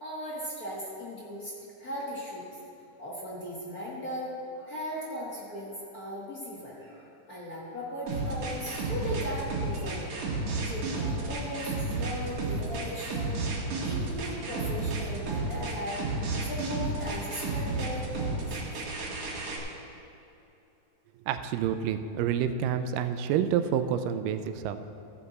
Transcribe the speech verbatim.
or stress induced health issues. Often, these mental health consequences are visible. Unlike property costs, due to time pressure, children pose learning direction, improving professional mental health, support and sustainable progress. Absolutely. Relief camps and shelter focus on basic stuff.